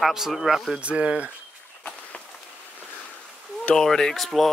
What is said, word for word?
Absolute rapids, yeah. Don't already explore.